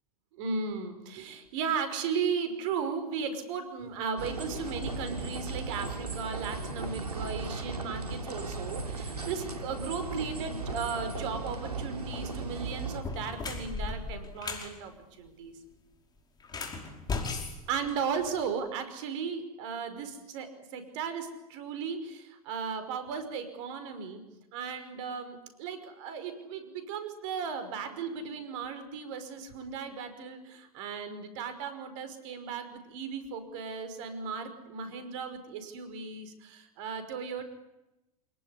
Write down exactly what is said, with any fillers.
Mm. Yeah, actually, true. We export mm, uh, vehicles to many countries like Africa, Latin America, Asian markets also. This uh, growth created uh, job opportunities to millions of direct and indirect employment opportunities. And also, actually, uh, this se- sector is truly uh, powers the economy, and um, like uh, it, it becomes the battle between Maruti versus Hyundai battle, and Tata Motors came back with E V focus, and Mar- Mahindra with S U Vs, uh, Toyota